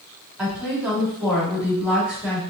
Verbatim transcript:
I played on the floor with a black spank